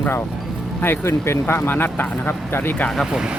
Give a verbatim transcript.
เราให้ขึ้นเป็นพระมานัตตะนะครับจาริกาครับผม